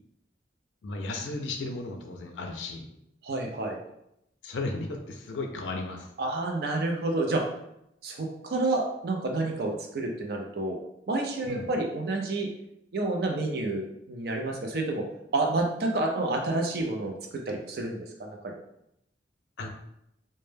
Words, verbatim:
ま、安売りしてるものも当然あるし。はいはい。それによってすごい変わります。ああ、なるほど。じゃあ、そっからなんか何かを作るってなると、毎週やっぱうん。り同じようなメニューになりますか？それとも、あ、全くあの新しいものを作ったりもするんですか？なんか。あ